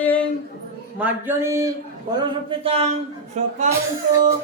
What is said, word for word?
মার্জনী কলসপ্রেতাং সকালন্ত